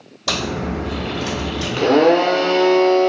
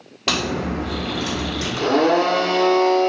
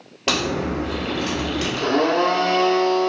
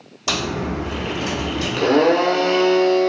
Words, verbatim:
(no speech)